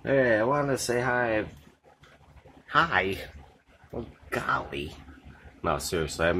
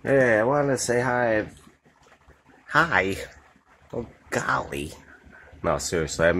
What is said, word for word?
Hey, I want to say hi. Hi. Oh, golly. No, seriously. I